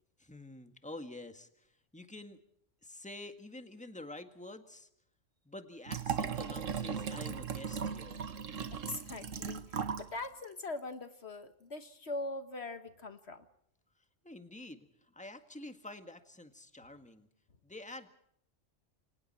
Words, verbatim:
Hmm. Oh yes, you can say even even the right words, but the accent announces I am a guest here. Exactly. But accents are wonderful. They show where we come from. Indeed, I actually find accents charming. They add